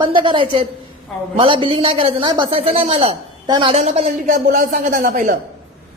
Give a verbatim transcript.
बंद करायचे. मला बिलिंग नाही करायचं, नाही बसायचं नाही मला. त्या मॅडमला पहिलं बोलायला सांगा त्यांना पहिलं.